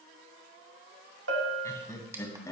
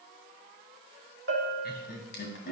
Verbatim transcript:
(no speech)